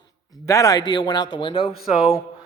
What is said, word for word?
that idea went out the window. So